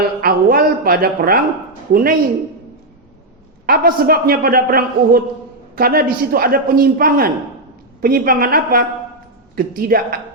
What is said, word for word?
awal pada perang Hunain. Apa sebabnya pada perang Uhud? Karena di situ ada penyimpangan. Penyimpangan apa? Ketidak